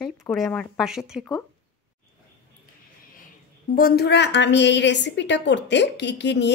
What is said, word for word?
Subscribe করে আমার পাশে থেকো। বন্ধুরা, আমি এই রেসিপিটা করতে কি কি নিয়ে